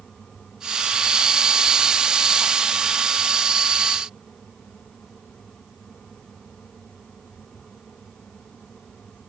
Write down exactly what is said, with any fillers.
(no speech)